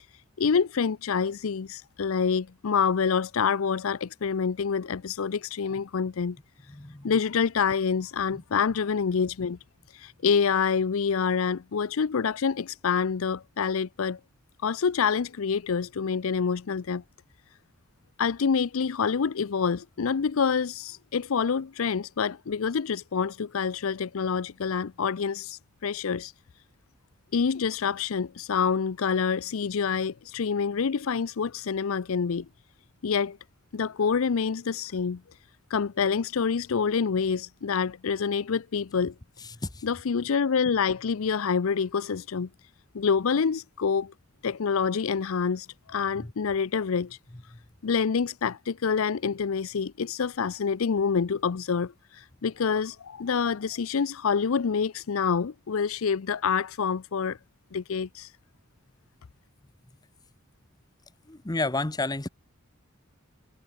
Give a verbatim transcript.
Even franchisees like Marvel or Star Wars are experimenting with episodic streaming content, digital tie ins, and fan driven engagement. A I, V R, and virtual production expand the palette but also challenge creators to maintain emotional depth. Ultimately, Hollywood evolves not because it followed trends but because it responds to cultural, technological, and audience pressures. Each disruption, sound, color, C G I, streaming redefines what cinema can be. Yet, the core remains the same compelling stories told in ways that resonate with people. The future will likely be a hybrid ecosystem, global in scope, technology enhanced, and narrative rich. Blending spectacle and intimacy, it's a fascinating moment to observe because the decisions Hollywood makes now will shape the art form for decades. Yeah, one challenge